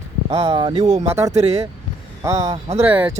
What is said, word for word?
ನೀವು ಮಾತಾಡ್ತೀರಿ ಅಂದರೆ